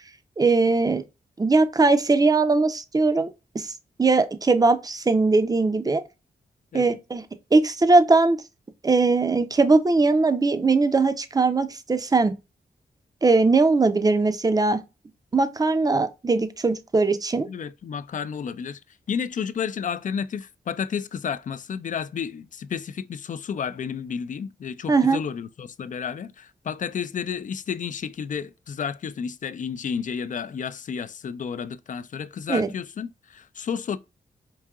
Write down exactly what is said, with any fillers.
Ee, Ya Kayseri yağlama istiyorum s- ya kebap senin dediğin gibi. Hı hı. Ee, Ekstradan e, kebabın yanına bir menü daha çıkarmak istesem e, ne olabilir mesela? Makarna dedik çocuklar için. Evet, makarna olabilir. Yine çocuklar için alternatif patates kızartması. Biraz bir spesifik bir sosu var benim bildiğim. E, Hı çok güzel hı, oluyor sosla beraber. Patatesleri istediğin şekilde kızartıyorsun. İster ince ince ya da yassı yassı doğradıktan sonra evet. kızartıyorsun. Sos